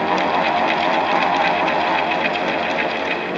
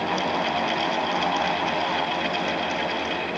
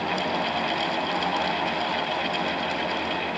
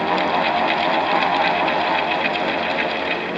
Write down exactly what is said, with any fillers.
(no speech)